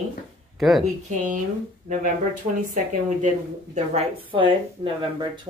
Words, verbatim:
Good. We came November twenty-second. We did the right foot November twentieth.